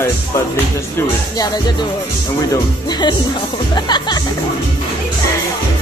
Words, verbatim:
But they just do it. Yeah, they just do it. And we don't. No.